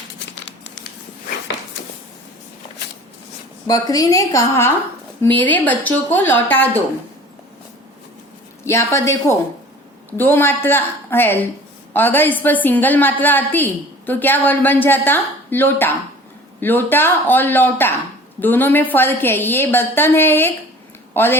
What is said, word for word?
बकरी ने कहा, मेरे बच्चों को लौटा दो। यहाँ पर देखो दो मात्रा है और अगर इस पर सिंगल मात्रा आती तो क्या वर्ड बन जाता? लोटा। लोटा और लौटा दोनों में फर्क है। ये बर्तन है एक और